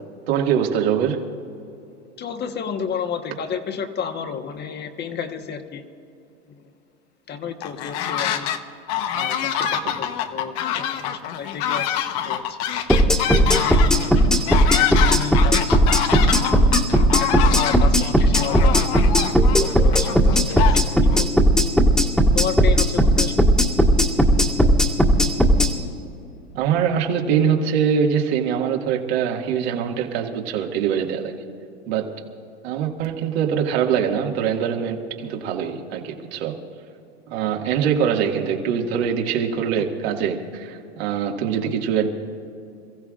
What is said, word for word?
তোমার কি অবস্থা জবের? চলতেছে বন্ধু কোনো মতে। কাজের প্রেশার তো আমারও, মানে পেইন খাইতেছে আর কি। জানোই তো যে হচ্ছে আমি চাকরি করতে করি তো, বাড়িতে গিয়ে আর কি করতে হচ্ছে। কাজ এত সময় কাজ করতে সময় যায় না, পরে পরে আসলে কাজ থেকে আসে আর কি বলবো। তোমার পেইন হচ্ছে কোথায় আসলে? আমার আসলে পেইন হচ্ছে ওই যে সেম, আমারও তো একটা হিউজ অ্যামাউন্টের কাজ বুঝছো ডেলিভারি দেওয়া লাগে। বাট আমার কিন্তু এতটা খারাপ লাগে না, তোর এনভায়রনমেন্ট কিন্তু ভালোই আর কি বুঝছো। এনজয় করা যায় কিন্তু একটু ধরো এদিক সেদিক করলে কাজে। আহ, তুমি যদি কিছু